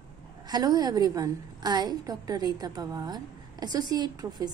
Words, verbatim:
Hello everyone, I, Doctor Rita Pawar, Associate Professor